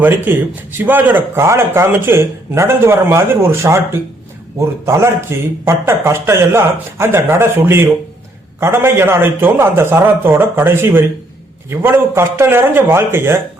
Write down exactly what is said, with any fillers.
வரைக்கும் சிவாஜியோட காலை காமிச்சு நடந்து வர்ற மாதிரி ஒரு ஷாட்டு. ஒரு தளர்ச்சி, பட்ட கஷ்டம் எல்லாம் அந்த நட சொல்லிடும். கடமை என அழைத்தோம் அந்த சரணத்தோட கடைசி வரி. இவ்வளவு கஷ்டம் நிறைஞ்ச வாழ்க்கைய